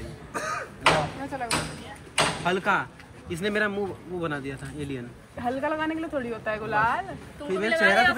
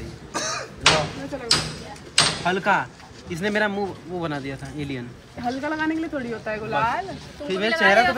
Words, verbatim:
हल्का, इसने मेरा मुंह वो बना दिया था एलियन। हल्का लगाने के लिए थोड़ी होता है गुलाल। तुमको भी लगाया